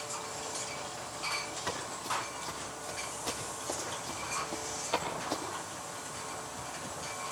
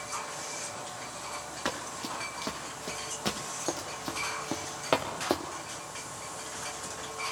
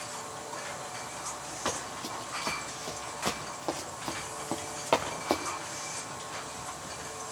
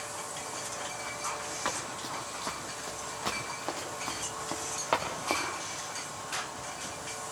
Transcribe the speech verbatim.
(no speech)